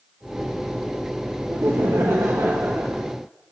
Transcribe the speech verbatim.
(no speech)